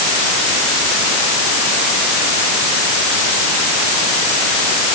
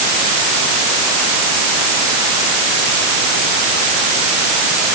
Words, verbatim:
(no speech)